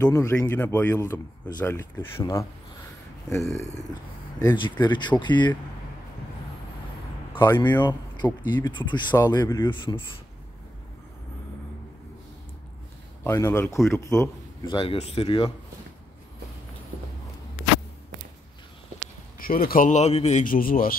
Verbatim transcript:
Bidonun rengine bayıldım. Özellikle şuna. Ee, elcikleri çok iyi. Kaymıyor. Çok iyi bir tutuş sağlayabiliyorsunuz. Aynaları kuyruklu. Güzel gösteriyor. Şöyle kallavi bir egzozu var.